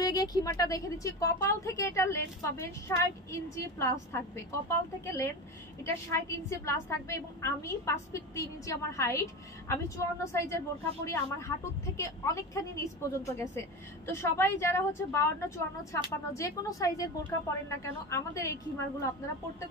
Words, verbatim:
খিমারটা দেখে দিচ্ছি। কপাল থেকে এটা লেন্থ পাবেন ষাট ইঞ্চি প্লাস থাকবে। কপাল থেকে লেন্থ এটা ষাট ইঞ্চি প্লাস থাকবে এবং আমি পাঁচ ফিট তিন ইঞ্চি আমার হাইট, আমি চুয়ান্ন সাইজের বোরখা পরি, আমার হাঁটুর থেকে অনেকখানি নিচ পর্যন্ত গেছে। তো সবাই যারা হচ্ছে বাউন্ন চুয়ান্ন ছাপ্পান্ন যে কোনো সাইজের বোরখা পরেন না কেন আমাদের এই খিমারগুলো আপনারা পড়তে